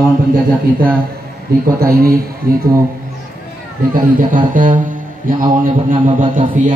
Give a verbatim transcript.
lawan penjajah kita di kota ini, yaitu D K I Jakarta yang awalnya bernama Batavia.